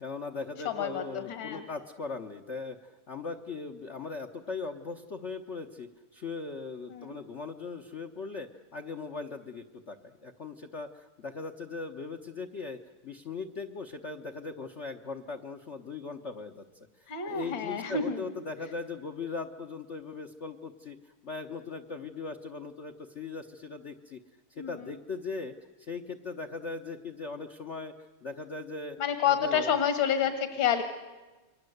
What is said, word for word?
কেননা দেখা যায় প সময় মতো, হ্যাঁ। কোনো কাজ করার নেই। তাই আমরা কি আমরা এতটাই অভ্যস্ত হয়ে পড়েছি, শুয়ে তার হুম। মানে ঘুমানোর জন্য শুয়ে পড়লে আগে মোবাইলটার দিকে একটু তাকাই। এখন সেটা দেখা যাচ্ছে যে ভেবেছি যে কি বিশ মিনিট দেখবো, সেটা দেখা যায় কোনো সময় এক ঘন্টা, কোনো সময় দুই ঘন্টা হয়ে যাচ্ছে। হ্যাঁ, এই হ্যাঁ। জিনিসটা হতে, হতে দেখা যায় যে গভীর রাত পর্যন্ত ওইভাবে স্ক্রল করছি বা এক নতুন একটা ভিডিও আসছে বা নতুন একটা সিরিজ আসছে সেটা দেখছি। সেটা হুম। দেখতে যেয়ে সেই ক্ষেত্রে দেখা যায় যে কি যে অনেক সময় দেখা যায় যে মানে এই যে কতটা সময় চলে যাচ্ছে খেয়ালই